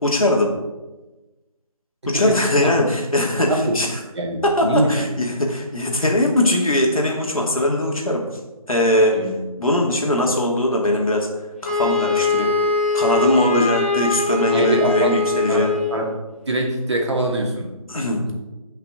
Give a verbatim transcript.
Uçardım. Uçardım yani. Yani yeteneğim bu, çünkü yeteneğim uçmaksa ben de uçarım. Ee, bunun şimdi nasıl olduğu da benim biraz kafamı karıştırıyor. Kanadım mı olacak, direkt Süpermen gibi güven yükseleceğim. Direkt, direkt havalanıyorsun.